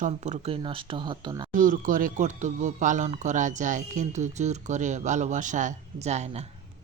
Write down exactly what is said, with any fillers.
সম্পর্কই নষ্ট হতো না। জোর করে কর্তব্য পালন করা যায়, কিন্তু জোর করে ভালোবাসা যায় না।